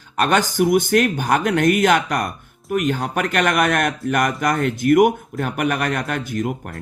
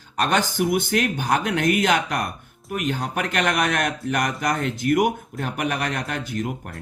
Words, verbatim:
अगर शुरू से भाग नहीं जाता तो यहाँ पर क्या लगा जाता है जीरो और यहाँ पर लगा जाता है जीरो पॉइंट